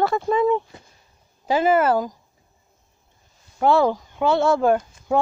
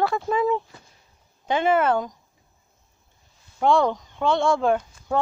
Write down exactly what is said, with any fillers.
Look at mommy. Turn around. Roll. Roll over. Roll.